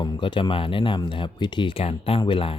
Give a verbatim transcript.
ผมก็จะมาแนะนำนะครับวิธีการตั้งเวลา